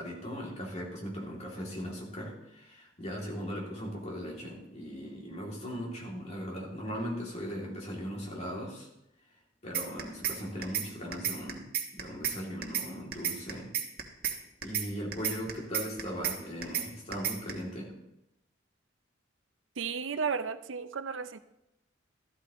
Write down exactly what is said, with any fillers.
El café, pues me tomé un café sin azúcar. Ya al segundo le puse un poco de leche y me gustó mucho, la verdad. Normalmente soy de desayunos salados, pero en esta ocasión tenía muchas ganas de un, de un desayuno dulce. ¿Y el pollo qué tal estaba? Eh, estaba muy caliente. Sí, la verdad, sí, cuando recién